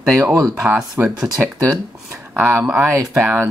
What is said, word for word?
They are all password protected. Um, I found